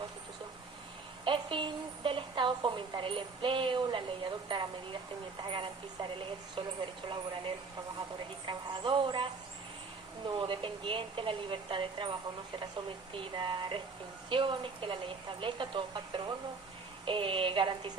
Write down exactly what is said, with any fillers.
Constitución. El fin del Estado fomentar el empleo, la ley adoptará medidas tendientes a garantizar el ejercicio de los derechos laborales de los trabajadores y trabajadoras no dependientes, la libertad de trabajo no será sometida a restricciones que la ley establezca, todo patrono eh, garantiza